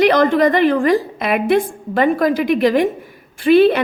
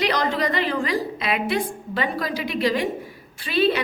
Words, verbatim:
Altogether you will add this one quantity given three and